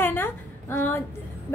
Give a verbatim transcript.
है ना